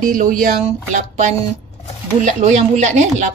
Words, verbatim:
di loyang lapan bulat, loyang bulat ni